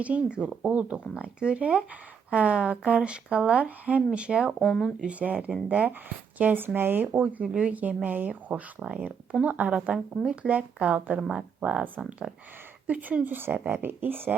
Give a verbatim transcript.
şirin gül olduğuna göre qarışqalar həmişə onun üzərində gəzməyi, o gülü yeməyi xoşlayır. Bunu aradan mütləq qaldırmaq lazımdır. Üçüncü səbəbi isə